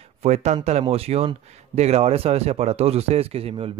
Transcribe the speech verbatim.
Fue tanta la emoción de grabar esa vez para todos ustedes que se me olvidó